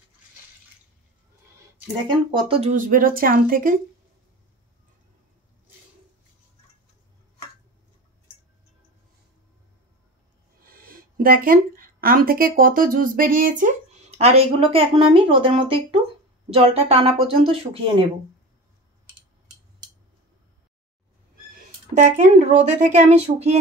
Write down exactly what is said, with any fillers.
দেখেন কত জুস বেরোচ্ছে আম থেকে। দেখেন আম থেকে কত জুস বেরিয়েছে। আর এগুলোকে এখন আমি রোদের মধ্যে একটু জলটা টানা পর্যন্ত শুকিয়ে নেব। দেখেন রোদে থেকে আমি শুকিয়ে